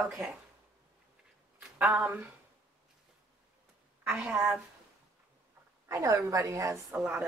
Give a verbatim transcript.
Okay. Um, I have, I know everybody has a lot